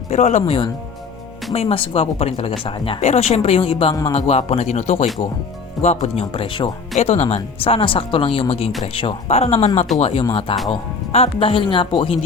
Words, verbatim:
Pero alam mo yun, may mas gwapo pa rin talaga sa kanya. Pero syempre yung ibang mga gwapo na tinutukoy ko, gwapo din yung presyo. Ito naman, sana sakto lang yung maging presyo para naman matuwa yung mga tao. At dahil nga po hindi